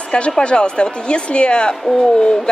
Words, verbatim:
Скажи, пожалуйста, вот если у